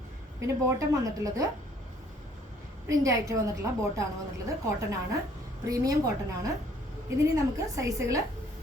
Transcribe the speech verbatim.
പിന്നെ ബോട്ടം വന്നിട്ടുള്ളത് പ്രിൻ്റ് ആയിട്ട് വന്നിട്ടുള്ള ബോട്ടാണ് വന്നിട്ടുള്ളത്. കോട്ടൺ ആണ്, പ്രീമിയം കോട്ടൺ ആണ്. ഇതിന് നമുക്ക് സൈസുകൾ